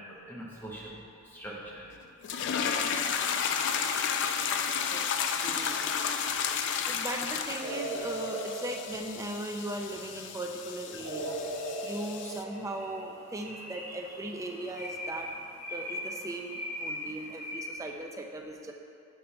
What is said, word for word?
Ten sposób structure. But the thing is, uh, it's like whenever you are living in a particular area, you somehow think that every area is that uh, is the same only, and every societal setup is just